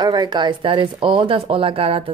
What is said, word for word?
Alright guys, that is all. That's all I got at the